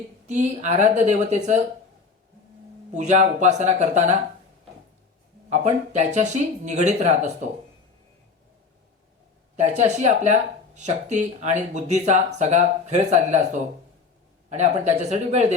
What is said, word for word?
ती आराध्य देवतेचं पूजा उपासना करताना आपण त्याच्याशी निगडीत राहत असतो. त्याच्याशी आपल्या शक्ती आणि बुद्धीचा सगळा खेळ चाललेला असतो आणि आपण त्याच्यासाठी वेळ